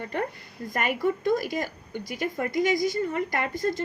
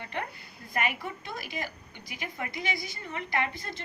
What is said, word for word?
জাইগোটটো এটা যেটা ফার্টিলাইজেশন হল তার পিছত